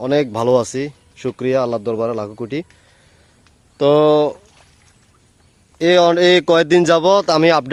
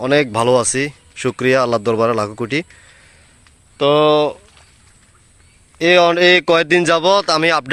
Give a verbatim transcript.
অনেক ভালো আছি, শুকরিয়া আল্লাহর দরবারে লাখো কোটি। তো এই কয়েকদিন যাবত আমি আপডেট